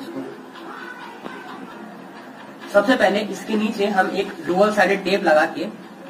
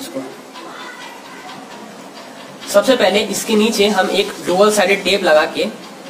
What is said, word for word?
सबसे पहले इसके नीचे हम एक डुअल साइडेड टेप लगा के